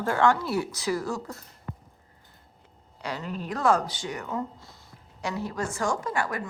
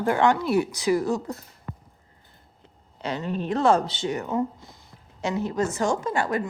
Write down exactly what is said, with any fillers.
They're on YouTube, and he loves you, and he was hoping I would